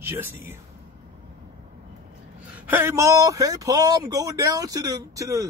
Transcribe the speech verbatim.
Jesse. Hey, Ma. Hey, Pa. I'm going down to the to the